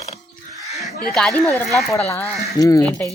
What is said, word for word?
இதுக்கு அதிமதுரம்லாம் போடலாம்.